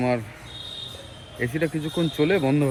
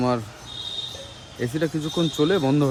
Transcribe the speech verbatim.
আমার এসিটা কিছুক্ষণ চলে বন্ধ